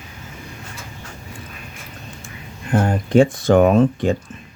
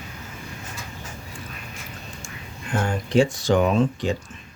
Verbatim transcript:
ห้าเจ็ดสองเจ็ด